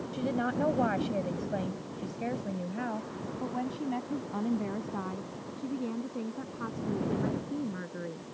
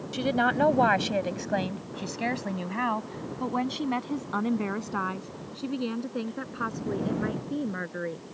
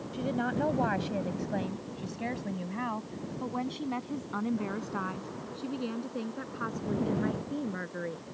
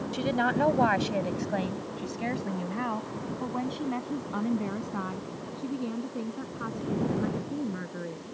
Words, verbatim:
She did not know why she had exclaimed, she scarcely knew how, but when she met his unembarrassed eyes, she began to think that possibly it might be Marguerite.